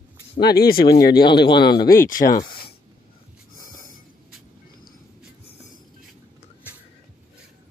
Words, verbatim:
Not easy when you're the only one on the beach, huh?